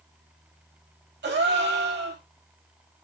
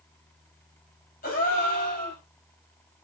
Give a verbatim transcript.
(no speech)